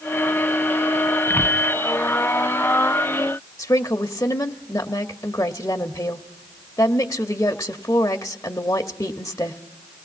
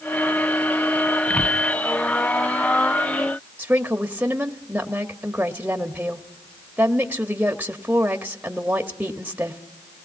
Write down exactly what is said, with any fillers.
Sprinkle with cinnamon, nutmeg and grated lemon peel. Then mix with the yolks of four eggs and the whites beaten stiff.